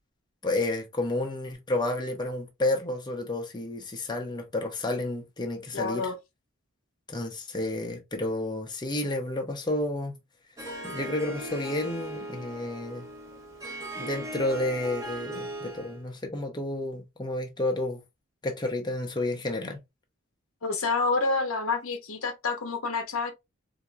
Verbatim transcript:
eh, común, es probable para un perro, sobre todo si, si salen, los perros salen, tienen que salir. Claro. Entonces, pero sí, le, lo pasó, yo creo que lo pasó bien eh, dentro de, de todo. No sé cómo tú, cómo has visto a tu cachorrita en su vida en general. O sea, ahora la más viejita está como con achaques,